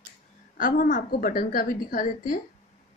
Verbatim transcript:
अब हम आपको बटन का भी दिखा देते हैं।